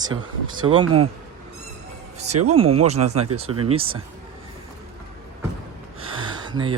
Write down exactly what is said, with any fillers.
В цілому, в цілому можна знайти собі місце. Не